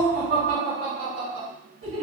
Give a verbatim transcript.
(no speech)